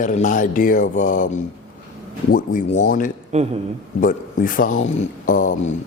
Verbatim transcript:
had an idea of um, what we wanted, mm-hmm. but we found um,